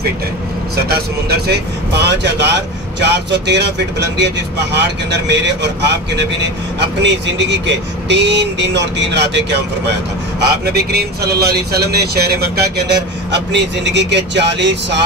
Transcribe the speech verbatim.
Feet है। सतह समुंदर से पाँच हजार चार सौ तेरह फीट बुलंदी है, जिस पहाड़ के अंदर मेरे और आपके नबी ने अपनी ज़िंदगी के तीन दिन और तीन रातें क़याम फरमाया था। आप नबी करीम सल्लल्लाहु अलैहि वसल्लम ने शहर मक्का के अंदर अपनी ज़िंदगी के चालीस साल